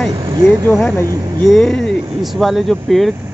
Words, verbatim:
ये जो है ना, ये इस वाले जो पेड़